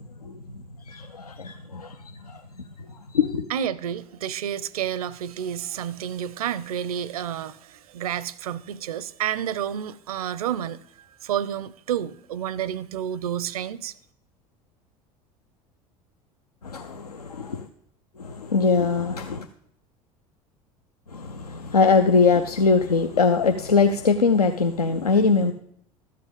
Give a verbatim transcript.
I agree. The sheer scale of it is something you can't really uh, grasp from pictures, and the Rome, uh, Roman Forum too, wandering through those trains. Yeah, I agree absolutely. Uh, it's like stepping back in time. I remember